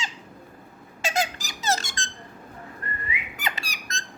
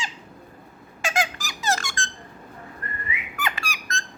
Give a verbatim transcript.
(no speech)